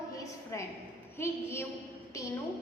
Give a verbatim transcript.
his friend. He gave Tinu